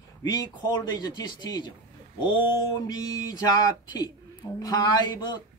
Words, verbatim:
We call this this is 오미자티 five